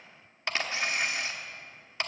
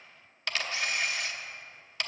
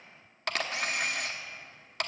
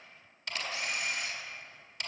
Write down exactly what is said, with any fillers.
(no speech)